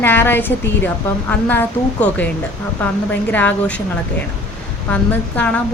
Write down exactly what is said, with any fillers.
ഞായറാഴ്ച തീരും. അപ്പം അന്ന് തൂക്കമൊക്കെ ഉണ്ട്. അപ്പം അന്ന് ഭയങ്കര ആഘോഷങ്ങളൊക്കെയാണ്. അപ്പം അന്ന് കാണാൻ